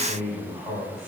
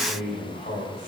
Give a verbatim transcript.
Green Park